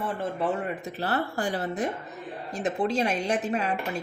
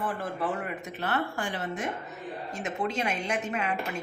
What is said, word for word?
இன்னொரு பவுல் எடுத்துக்கலாம். அதில் வந்து இந்த பொடியை நான் எல்லாத்தையுமே ஆட் பண்ணி